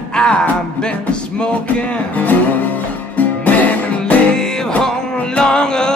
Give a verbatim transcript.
I've been smoking, man, and leave home longer.